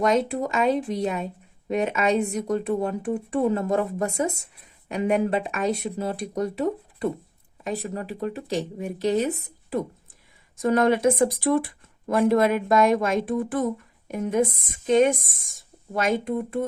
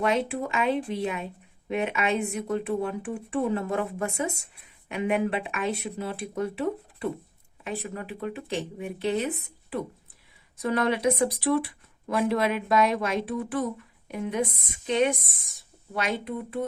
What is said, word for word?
Y two I V I, where I is equal to one to two number of buses, and then but I should not equal to two. I should not equal to K, where K is two. So now let us substitute one divided by Y two two. In this case, Y two two